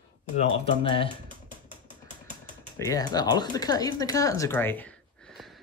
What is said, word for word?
I don't know what I've done there. But yeah, oh, look at the curtain. Even the curtains are great.